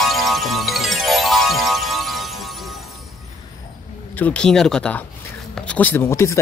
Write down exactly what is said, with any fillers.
ちょっと気になる方、少しでもお手伝い